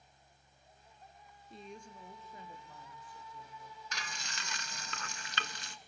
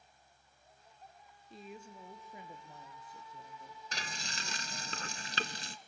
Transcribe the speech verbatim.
He is an old friend of mine, said Randall.